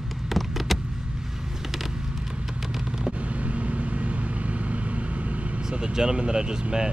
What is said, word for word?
So the gentleman that I just met